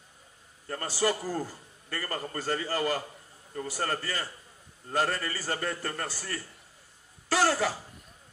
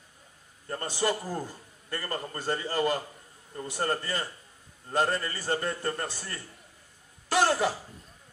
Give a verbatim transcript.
ya maswaku ndenge makambo ezali awa ekosala bien. La reine Elisabeth, merci. Toneka.